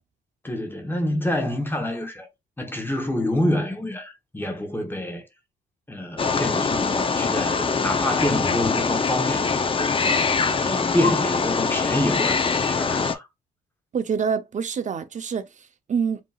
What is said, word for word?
对对对，那你在您看来就是，那纸质书永远永远也不会被呃电子书取代，哪怕电子书有这么方便、这么呃便捷或者说便宜或者怎么样，对吧？我觉得不是的，就是，嗯，